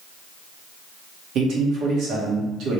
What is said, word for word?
eighteen forty-seven to